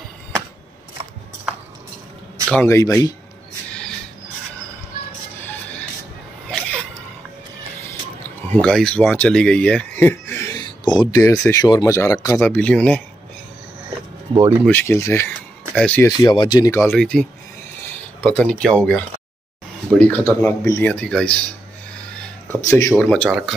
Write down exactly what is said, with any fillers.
कहाँ गई भाई? गाइस वहाँ चली गई है। बहुत देर से शोर मचा रखा था बिल्लियों ने, बड़ी मुश्किल से ऐसी ऐसी आवाज़ें निकाल रही थी, पता नहीं क्या हो गया। बड़ी ख़तरनाक बिल्लियाँ थी गाइस, कब से शोर मचा रखा।